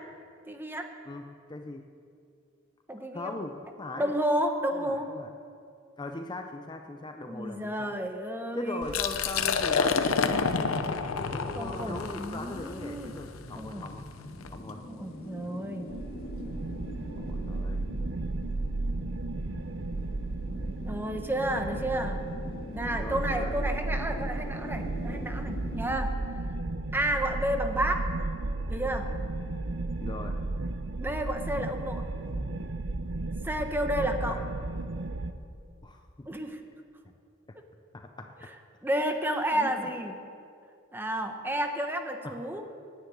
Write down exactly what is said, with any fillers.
Tivi á? Ừ, cái gì? Là tivi không? Không phải. Đồng hồ, đồng hồ. Không phải. Ờ, chính xác, chính xác, chính xác, đồng hồ là trời ơi. Chết rồi, sao sao như thế? Không không không sao nó được thế? Không rồi, không. Không rồi. Rồi. Rồi, được chưa? Được chưa? Nào, câu này, câu này hack não này, câu này hack não này, hack não này nha. A gọi B bằng bác. Được chưa? Rồi. B gọi C là ông nội. C kêu D là cậu. D kêu E là gì? Nào, E kêu F là chú.